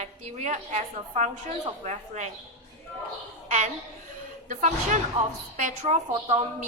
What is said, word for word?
bacteria as a function of wavelength. And the function of spectrophotometer